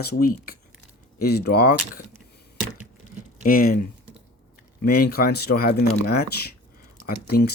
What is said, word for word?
last week is Doc and Mankind still having a match? I think